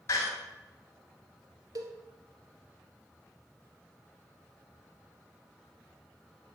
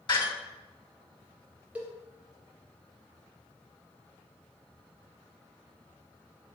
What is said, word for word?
(no speech)